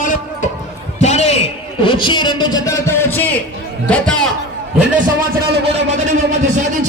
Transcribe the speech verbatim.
కానీ వచ్చి రెండు జతలతో వచ్చి గత రెండు సంవత్సరాలు కూడా మొదటి బహుమతి సాధించి